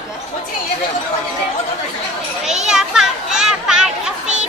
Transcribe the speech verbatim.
我建议还有过年的，我到那儿。哎呀，放哎把飞